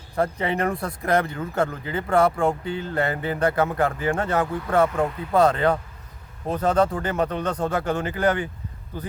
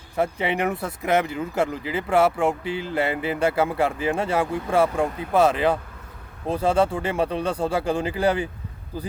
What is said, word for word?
ਸੱਚ ਚੈਨਲ ਨੂੰ ਸਬਸਕ੍ਰਾਈਬ ਜ਼ਰੂਰ ਕਰ ਲਓ। ਜਿਹੜੇ ਭਰਾ ਪ੍ਰੋਪਰਟੀ ਲੈਣ ਦੇਣ ਦਾ ਕੰਮ ਕਰਦੇ ਆ ਨਾ, ਜਾਂ ਕੋਈ ਭਰਾ ਪ੍ਰੋਪਰਟੀ ਭਾ ਰਿਹਾ, ਹੋ ਸਕਦਾ ਤੁਹਾਡੇ ਮਤਲਬ ਦਾ ਸੌਦਾ ਕਦੋਂ ਨਿਕਲਿਆ ਵੇ।